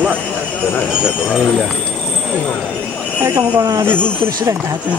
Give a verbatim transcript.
Iya. Eh, kamu kalau nabi hukum sudah datang.